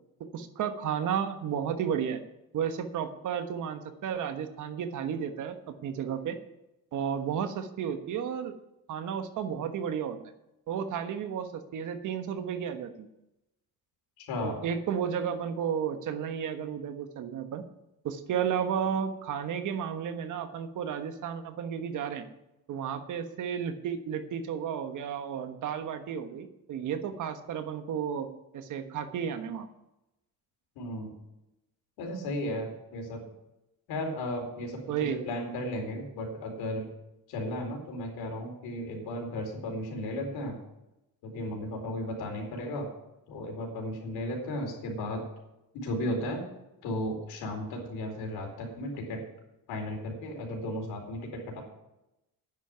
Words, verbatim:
तो उसका खाना बहुत ही बढ़िया है। वो ऐसे प्रॉपर तू मान सकता है राजस्थान की थाली देता है अपनी जगह पे, और बहुत सस्ती होती है, और खाना उसका बहुत ही बढ़िया होता है। तो वो थाली भी बहुत सस्ती है, जैसे तीन सौ रुपए की आ जाती है। अच्छा। तो एक तो वो जगह अपन को चलना ही है अगर उदयपुर चलना है अपन। उसके अलावा खाने के मामले में ना अपन को राजस्थान अपन क्योंकि जा रहे हैं, तो वहां पे ऐसे लिट्टी लिट्टी चोखा हो गया और दाल बाटी हो गई, तो ये तो खासकर अपन को ऐसे खा के ही आना है वहाँ पे। हम्म। वैसे सही है ये सब। खैर अ, ये सब तो वही। चीज़ें प्लान कर लेंगे, बट अगर चलना है ना तो मैं कह रहा हूँ कि एक बार घर से परमिशन ले लेते हैं, क्योंकि मम्मी पापा को भी बताना ही पड़ेगा। तो एक बार परमिशन ले लेते हैं, उसके बाद जो भी होता है तो शाम तक या फिर रात तक में टिकट फाइनल करके अगर दोनों साथ में टिकट कटा